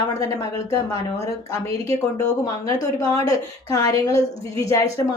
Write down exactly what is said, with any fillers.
അവിടെ തൻ്റെ മകൾക്ക് മനോഹർ അമേരിക്കയിൽ കൊണ്ടുപോകും, അങ്ങനത്തെ ഒരുപാട് കാര്യങ്ങൾ വിചാരിച്ചിട്ട്